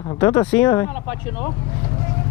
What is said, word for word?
Tanto assim, ó. Ela patinou.